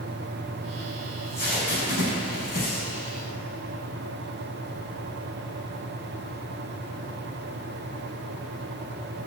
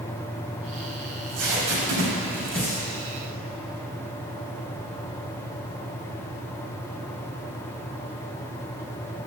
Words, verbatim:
(no speech)